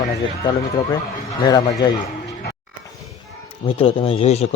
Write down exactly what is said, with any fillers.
ચાલો મિત્રો આપણે મેળામાં જઈએ. મિત્રો તમે જોઈ શકો